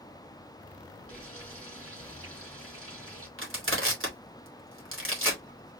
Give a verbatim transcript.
(no speech)